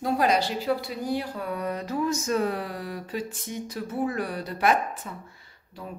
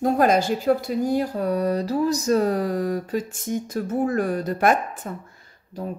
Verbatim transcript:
Donc voilà, j'ai pu obtenir euh, douze euh, petites boules de pâte. Donc